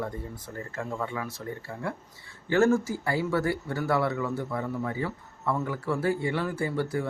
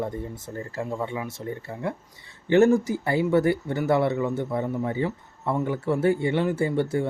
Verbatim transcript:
அதிகம்னு சொல்லியிருக்காங்க, வரலான்னு சொல்லியிருக்காங்க. எழுநூற்றி ஐம்பது விருந்தாளர்கள் வந்து பறந்த மாதிரியும் அவங்களுக்கு வந்து எழுநூற்றி ஐம்பத்து